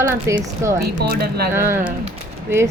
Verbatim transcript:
అంత వేసుకోవాలి, tea powder లాగా